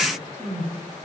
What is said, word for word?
(no speech)